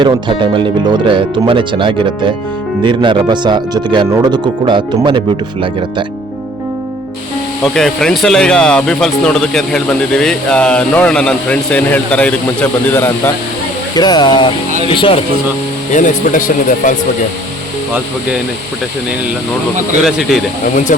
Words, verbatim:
ಇರುವಂತಹ ಟೈಮಲ್ಲಿ ನೀವು ಇಲ್ಲಿ ಹೋದ್ರೆ ತುಂಬಾನೇ ಚೆನ್ನಾಗಿರುತ್ತೆ. ನೀರಿನ ರಭಸ ಜೊತೆಗೆ ನೋಡೋದಕ್ಕೂ ಕೂಡ ತುಂಬಾನೇ ಬ್ಯೂಟಿಫುಲ್ ಆಗಿರುತ್ತೆ. ಓಕೆ ಫ್ರೆಂಡ್ಸ್ ಎಲ್ಲ ಈಗ ಅಬ್ಬಿ ಫಾಲ್ಸ್ ನೋಡೋದಕ್ಕೆ ಅಂತ ಹೇಳಿ ಬಂದಿದ್ದೀವಿ. ನೋಡೋಣ ನನ್ನ ಫ್ರೆಂಡ್ಸ್ ಏನು ಹೇಳ್ತಾರೆ, ಇದಕ್ಕೆ ಮುಂಚೆ ಬಂದಿದ್ದಾರಾ ಅಂತ. ಕಿರಾ ಕಿಶೋರ್, ಏನು ಎಕ್ಸ್ಪೆಕ್ಟೇಷನ್ ಇದೆ ಫಾಲ್ಸ್ ಬಗ್ಗೆ? ಫಾಲ್ಸ್ ಬಗ್ಗೆ ಏನು ಎಕ್ಸ್ಪೆಕ್ಟೇಷನ್ ಏನಿಲ್ಲ, ನೋಡ್ಬೇಕು, ಕ್ಯೂರಿಯಾಸಿಟಿ ಇದೆ. ಮುಂಚೆ